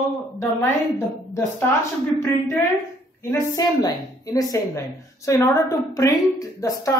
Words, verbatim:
So the line, the, the star should be printed in a same line, in a same line. So in order to print the star